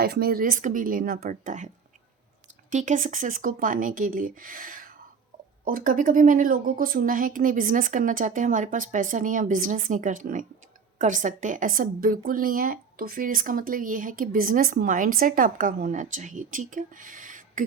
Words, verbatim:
Life में risk भी लेना पड़ता है, ठीक है, सक्सेस को पाने के लिए। और कभी कभी मैंने लोगों को सुना है कि नहीं, बिज़नेस करना चाहते हैं, हमारे पास पैसा नहीं है, हम बिज़नेस नहीं करने कर सकते। ऐसा बिल्कुल नहीं है। तो फिर इसका मतलब ये है कि बिज़नेस माइंडसेट आपका होना चाहिए, ठीक है।